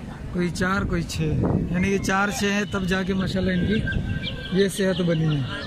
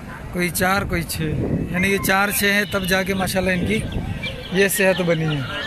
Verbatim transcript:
कोई चार कोई छः, यानी कि चार छः है तब जाके माशाल्लाह इनकी ये सेहत बनी है।